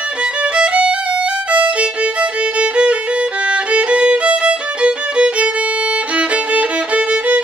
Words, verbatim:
(no speech)